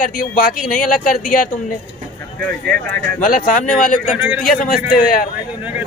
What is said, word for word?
कर दिया, बाकी नहीं अलग कर दिया तुमने, मतलब सामने वाले को तुम चूतिया समझते हो यार।